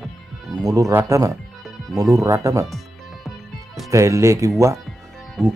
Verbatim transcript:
මුළු රටම මුළු රටම කැල්ලේ කිව්වා